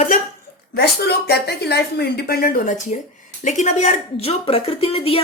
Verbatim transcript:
मतलब वैसे तो लोग कहते हैं कि लाइफ में इंडिपेंडेंट होना चाहिए, लेकिन अब यार जो प्रकृति ने दिया